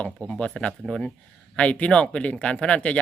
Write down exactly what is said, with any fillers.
ผมบ่สนับสนุนให้พี่น้องไปเล่นการพนันจะ